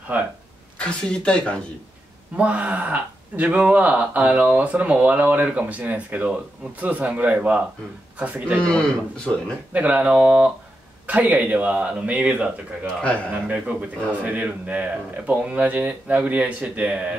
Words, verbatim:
はい、稼ぎたい感じ。まあ自分はあのそれも笑われるかもしれないですけど、もうツーさんぐらいは稼ぎたいと思ってます、うん、そうだよね。だからあの海外ではあのメイウェザーとかが何百億って稼いでるんで、やっぱ同じ殴り合いしてて